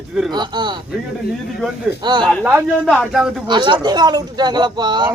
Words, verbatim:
நீதிக்கு வந்து எல்லாம் சேர்ந்து அரசாங்கத்துக்கு போய் விட்டுட்டாங்களப்பா.